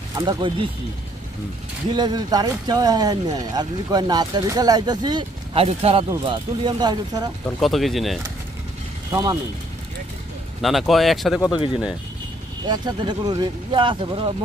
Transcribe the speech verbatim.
আমরা কই দিছি দিলে যদি তার ইচ্ছা হয় হ্যাঁ নেয় আর যদি কয় না তা বিকালে আইতাছি হাইড্রোট ছাড়া তুলবা তুলি আমরা হাইড্রোট ছাড়া তখন কত কেজি নেয় সমানই না না কয় একসাথে কত কেজি নেয় একসাথে কোনো ইয়া আছে বড়